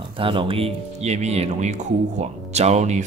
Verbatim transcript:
它容易页面也容易枯黄。假如你